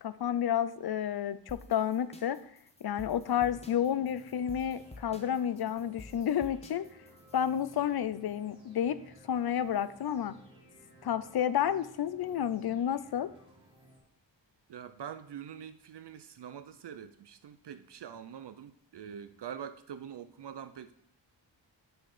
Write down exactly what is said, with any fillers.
kafam biraz e, çok dağınıktı. Yani o tarz yoğun bir filmi kaldıramayacağımı düşündüğüm için ben bunu sonra izleyeyim deyip sonraya bıraktım ama tavsiye eder misiniz bilmiyorum. Dune nasıl? Ya ben Dune'un ilk filmini sinemada seyretmiştim. Pek bir şey anlamadım. Ee, galiba kitabını okumadan pek